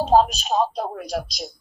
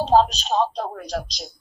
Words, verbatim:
মানুষকে হত্যা করে যাচ্ছে।